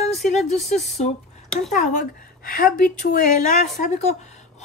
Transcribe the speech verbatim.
sila doon sa soup. Ang tawag, habituela. Sabi ko,